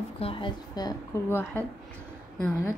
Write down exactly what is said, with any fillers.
قاعد، فكل واحد يعني